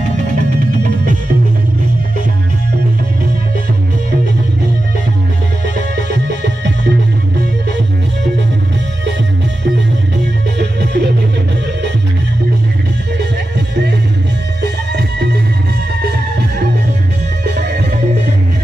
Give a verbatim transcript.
(no speech)